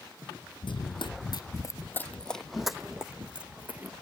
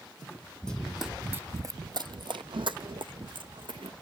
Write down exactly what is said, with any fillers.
(no speech)